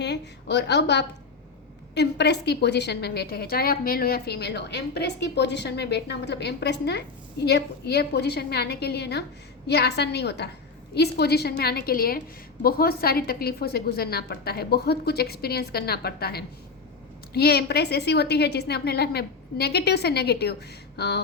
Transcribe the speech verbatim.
हैं और अब आप एम्प्रेस की पोजीशन में बैठे हैं, चाहे आप मेल हो या फीमेल हो। एम्प्रेस की पोजीशन में बैठना मतलब एम्प्रेस ना ये ये पोजीशन में आने के लिए ना ये आसान नहीं होता। इस पोजीशन में आने के लिए बहुत सारी तकलीफ़ों से गुजरना पड़ता है, बहुत कुछ एक्सपीरियंस करना पड़ता है। ये एम्प्रेस ऐसी होती है जिसने अपने लाइफ में नेगेटिव से नेगेटिव